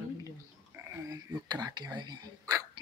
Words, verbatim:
Yo craque, vai vir.